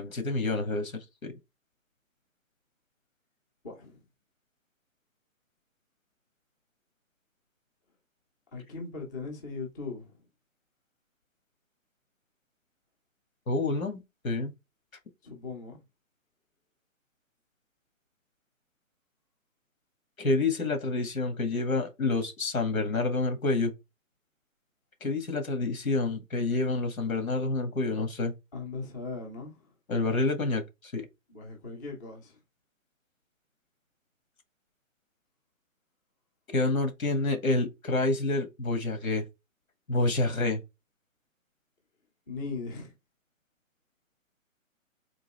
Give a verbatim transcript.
siete millones debe ser, sí. Bueno. ¿A quién pertenece YouTube? Google, ¿no? Sí. Supongo. ¿Qué dice la tradición que lleva los San Bernardo en el cuello? ¿Qué dice la tradición que llevan los San Bernardos en el cuello? No sé. Anda a saber, ¿no? ¿El barril de coñac? Sí. Pues cualquier cosa. ¿Qué honor tiene el Chrysler Voyager? Voyager. Ni idea.